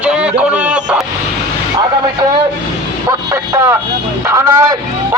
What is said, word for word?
যে কোনো আগামীতে প্রত্যেকটা থানায়